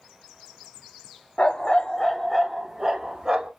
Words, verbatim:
(no speech)